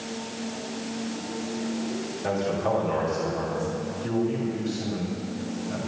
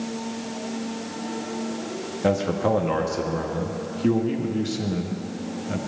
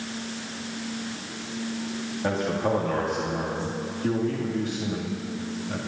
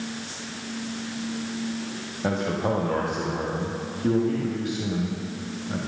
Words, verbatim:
As for Pelennor, said Martin, he will meet with you soon.